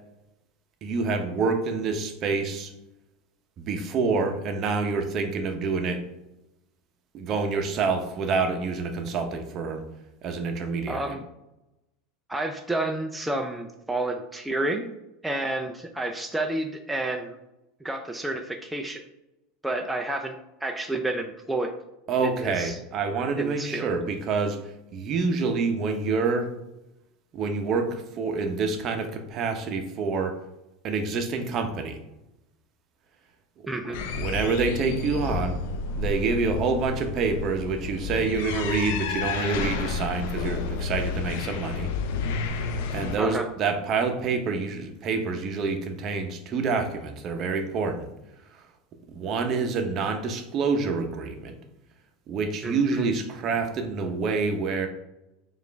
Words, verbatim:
you had worked in this space before and now you're thinking of doing it, going yourself without it, using a consulting firm as an intermediary? Um, I've done some volunteering and I've studied and got the certification, but I haven't actually been employed. Okay, this, I wanted to make sure, because usually when you're when you work for in this kind of capacity for an existing company, mm-hmm. whenever they take you on, they give you a whole bunch of papers which you say you're going to read, but you don't really read, you sign because you're excited to make some money. And those uh-huh. that pile of paper usually, papers usually contains two documents that are very important. One is a non-disclosure agreement, which mm-hmm. usually is crafted in a way where